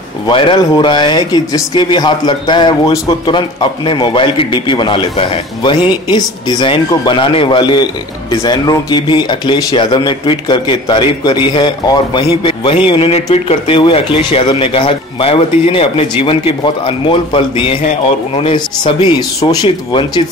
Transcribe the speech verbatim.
Viral हो रहा है कि जिसके भी हाथ लगता है वो इसको तुरंत अपने मोबाइल की डीपी बना लेता है। वहीं इस डिजाइन को बनाने वाले डिजाइनरों की भी अखिलेश यादव ने ट्वीट करके तारीफ करी है और वहीं पे वहीं उन्होंने ट्वीट करते हुए अखिलेश यादव ने कहा मायावती जी ने अपने जीवन के बहुत अनमोल पल दिए हैं और उन्होंने सभी शोषित वंचित